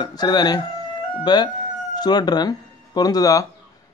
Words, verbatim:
சரிதானே? இப்போ சுழற்றுறேன், பொருந்துதா?